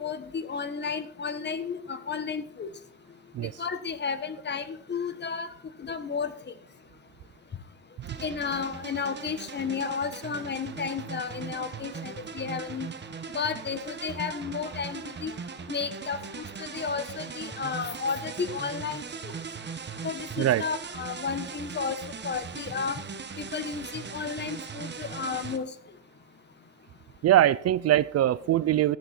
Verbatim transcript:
about the online online uh, online foods Yes. because they haven't time to the cook the more things in a in a occasion. Yeah, also many times uh, in a occasion if they have a birthday, so they have more time to the, make the food, so they also the uh, order the online food. So this is Right. the uh, one thing also for the uh, people using online food uh, mostly. Yeah, I think like uh, food delivery